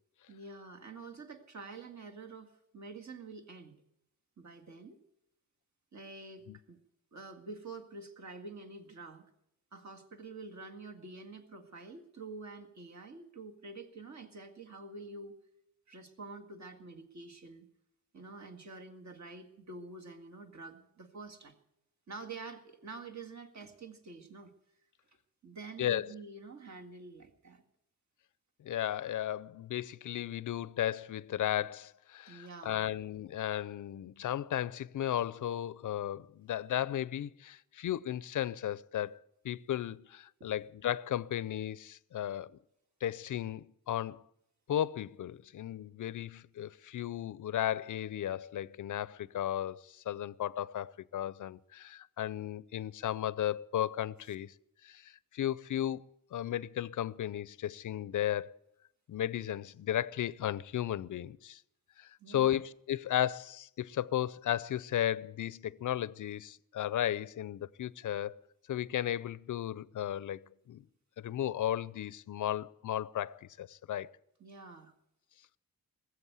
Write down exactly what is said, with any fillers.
Yeah, and also the trial and error of medicine will end by then. Like uh, before prescribing any drug, a hospital will run your D N A profile through an A I to predict, you know, exactly how will you respond to that medication, you know, ensuring the right dose and you know drug the first time. Now they are now it is in a testing stage, no. Then it Yes. will, you know, handle like that. Yeah, yeah. Basically, we do test with rats, Yeah. and and sometimes it may also uh, that there may be few instances that people like drug companies uh, testing on poor peoples in very f- uh, few rare areas like in Africa, southern part of Africa, and and in some other poor countries, few few uh, medical companies testing their medicines directly on human beings. So Yeah. if if as if suppose as you said these technologies arise in the future, so we can able to uh, like mm, remove all these mal malpractices, right? Yeah.